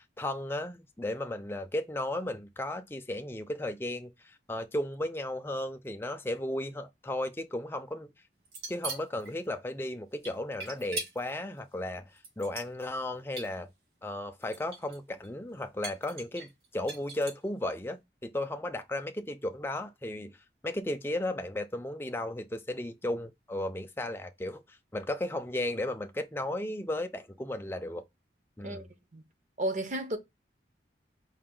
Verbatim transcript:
thân á, để mà mình ờ, kết nối, mình có chia sẻ nhiều cái thời gian ờ, chung với nhau hơn thì nó sẽ vui hơn thôi, chứ cũng không có chứ không có cần thiết là phải đi một cái chỗ nào nó đẹp quá, hoặc là đồ ăn ngon, hay là ờ, phải có phong cảnh, hoặc là có những cái chỗ vui chơi thú vị á, thì tôi không có đặt ra mấy cái tiêu chuẩn đó. Thì mấy cái tiêu chí đó, bạn bè tôi muốn đi đâu thì tôi sẽ đi chung, ừ, miễn sao là kiểu mình có cái không gian để mà mình kết nối với bạn của mình là được. Ừ. Ừ. Ồ thế khác tôi